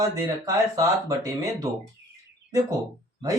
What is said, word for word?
दे रखा है सात बटे में दो। देखो भाई